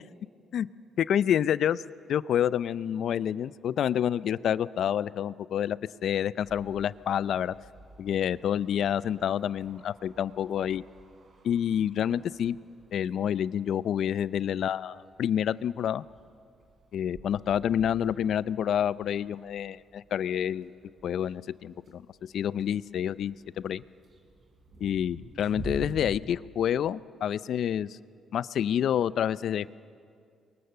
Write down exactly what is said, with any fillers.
Qué coincidencia, yo, yo juego también Mobile Legends, justamente cuando quiero estar acostado, alejado un poco de la P C, descansar un poco la espalda, ¿verdad? Porque todo el día sentado también afecta un poco ahí. Y realmente sí, el Mobile Legends yo jugué desde la primera temporada. Eh, cuando estaba terminando la primera temporada por ahí, yo me, me descargué el, el juego en ese tiempo, pero no sé si dos mil dieciséis o diecisiete por ahí. Y realmente desde ahí que juego, a veces más seguido, otras veces dejo.